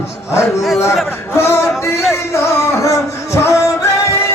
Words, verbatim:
আল্লাহ